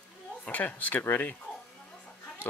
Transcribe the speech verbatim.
Okay, let's get ready.